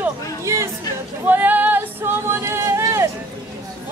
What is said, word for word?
예수여 기뻐야 소문을